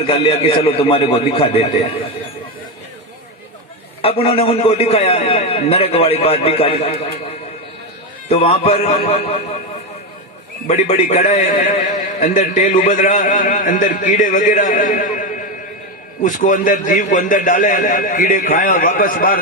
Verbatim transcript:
कर लिया कि चलो तुम्हारे को दिखा देते हैं। अब उन्होंने उनको दिखाया, नरक वाली बात दिखाई, तो वहां पर बड़ी बड़ी कड़ाई, अंदर तेल उबल रहा, अंदर कीड़े वगैरह, उसको अंदर जीव को अंदर डाले, कीड़े खाए और वापस बाहर